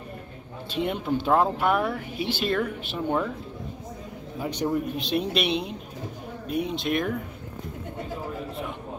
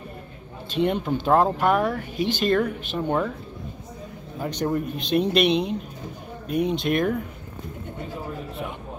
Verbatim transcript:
Tim from Throttle Power, he's here somewhere. Like I said, we've seen Dean. Dean's here. So.